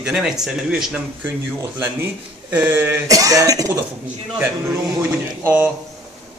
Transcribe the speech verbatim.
De nem egyszerű és nem könnyű ott lenni, de oda fogunk kerülni, hogy a